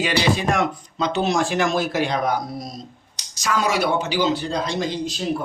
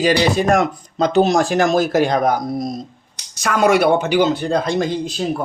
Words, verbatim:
ꯖꯔꯦꯁꯤꯅ ꯃꯇꯨꯝ ꯑꯁꯤꯅ ꯃꯣꯏ ꯀꯔꯤ ꯍꯥꯏꯕ ꯁꯥ ꯃꯔꯣꯏꯗ ꯐꯗꯤꯒꯣꯝ ꯑꯁꯤꯗ ꯍꯩ ꯃꯍꯤ ꯏꯁꯤꯡ ꯀꯣ